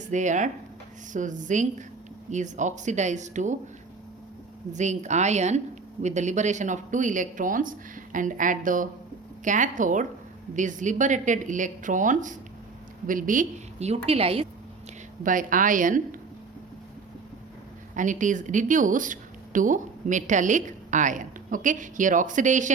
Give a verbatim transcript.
there. So zinc is oxidized to zinc ion with the liberation of two electrons, and at the cathode these liberated electrons will be utilized by ion and it is reduced to metallic ion. Okay, here oxidation